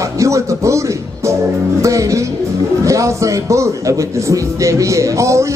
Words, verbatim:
You with the booty, baby. Y'all say booty. I with the sweet derriere. Oh, yeah.